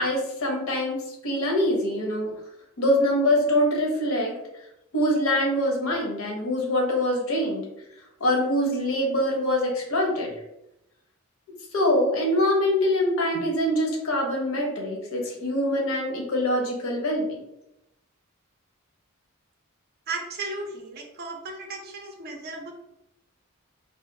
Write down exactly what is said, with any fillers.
I sometimes feel uneasy, you know. Those numbers don't reflect whose land was mined and whose water was drained or whose labor was exploited. So, environmental impact isn't just carbon metrics, it's human and ecological well being. Absolutely. Like carbon reduction is measurable